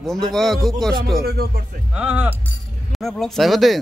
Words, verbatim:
বন্ধু বা খুব কষ্ট। হ্যাঁ হ্যাঁ সাইফুদ্দিন